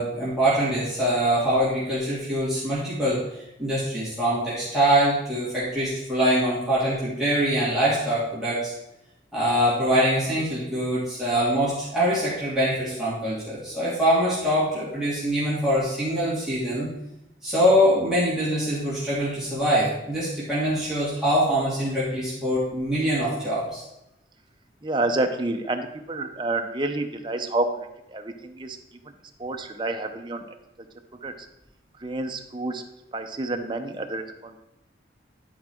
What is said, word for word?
important is uh, how agriculture fuels multiple industries, from textile to factories relying on cotton to dairy and livestock products, uh, providing essential goods. Uh, almost every sector benefits from culture. So, if farmers stopped producing even for a single season, so many businesses would struggle to survive. This dependence shows how farmers indirectly support millions of jobs. Yeah, exactly. And the people uh, really realize how connected everything is. Even sports rely heavily on agriculture products, grains, fruits, spices, and many other